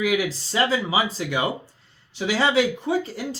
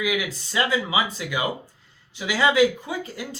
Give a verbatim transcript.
created seven months ago. So they have a quick Intel